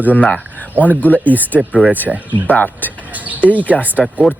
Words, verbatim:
না, অনেকগুলো স্টেপ রয়েছে, বাট এই কাজটা করতে